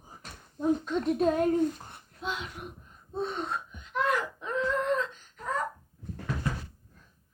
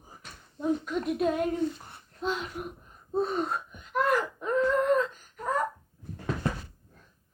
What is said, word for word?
Lan hadi de elim var.